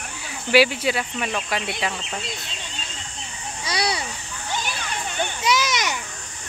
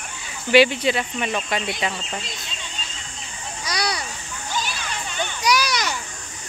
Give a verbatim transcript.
Baby giraffe மேலே உட்காந்துட்டாங்க பாரு.